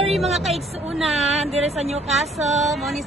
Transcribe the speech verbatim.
Sorry mga kaigsuunan, dire sa Newcastle, mo ni